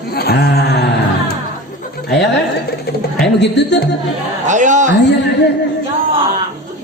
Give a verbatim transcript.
Ah, ayah kan? Ayah begitu tuh. Ayah. Ayah ada.